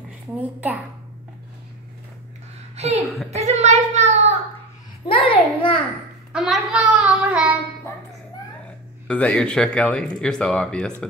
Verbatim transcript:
Sneaker. Hey, there's a marshmallow. No, there's not. A marshmallow on my head. Is that your trick, Ellie? You're so obvious.